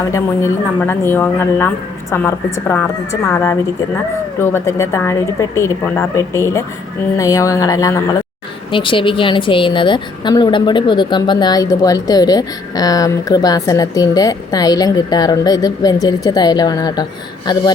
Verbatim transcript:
അവൻ്റെ മുന്നിൽ നമ്മുടെ നിയോഗങ്ങളെല്ലാം സമർപ്പിച്ച് പ്രാർത്ഥിച്ച് മാതാവിരിക്കുന്ന രൂപത്തിൻ്റെ താഴെ ഒരു പെട്ടി ഇരിപ്പുണ്ട്. ആ പെട്ടിയിൽ നിയോഗങ്ങളെല്ലാം നമ്മൾ നിക്ഷേപിക്കുകയാണ് ചെയ്യുന്നത്. നമ്മൾ ഉടമ്പടി പുതുക്കുമ്പം ദാ ഇതുപോലത്തെ ഒരു കൃപാസനത്തിൻ്റെ തൈലം കിട്ടാറുണ്ട്. ഇത് വെഞ്ചരിച്ച തൈലമാണ് കേട്ടോ. അതുപോലെ